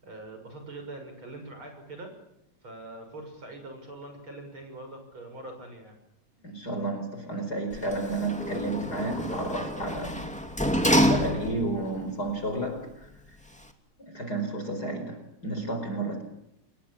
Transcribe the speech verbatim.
اتبسطت جدا اني اتكلمت معاك وكده، ففرصه سعيده وان شاء الله نتكلم تاني برضك مره تانيه يعني. إن شاء الله مصطفى، أنا سعيد فعلا إن أنا اتكلمت معاك واتعرفت على بتشتغل إيه ونظام شغلك، فكانت فرصة سعيدة. نلتقي مرة تانية.